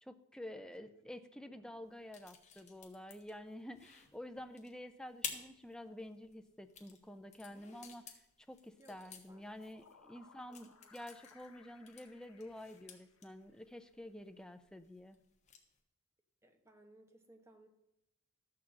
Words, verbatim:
Çok e, etkili bir dalga yarattı bu olay. Yani o yüzden bile bireysel düşündüğüm için biraz bencil hissettim bu konuda kendimi ama çok isterdim. Yani insan gerçek olmayacağını bile bile dua ediyor resmen. Keşke geri gelse diye. Ben kesinlikle anlıyorum.